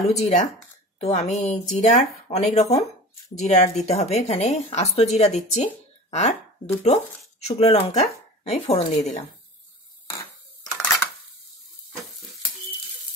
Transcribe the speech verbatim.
আলু জিরা। তো আমি জিরার অনেক রকম জিরার দিতে হবে, এখানে আস্ত জিরা দিচ্ছি আর দুটো শুকনো লঙ্কা আমি ফোড়ন দিয়ে দিলাম।